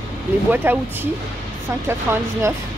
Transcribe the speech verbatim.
Les boîtes à outils, cinq quatre-vingt-dix-neuf.